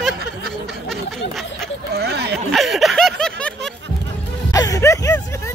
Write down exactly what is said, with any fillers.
All right.